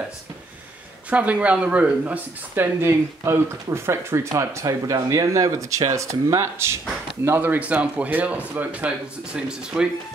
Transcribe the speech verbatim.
Travelling around the room, nice extending oak refectory type table down the end there with the chairs to match. Another example here, lots of oak tables it seems this week.